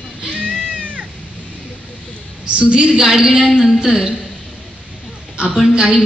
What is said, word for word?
सुधीर गाडगिळ्यांनंतर आपण काही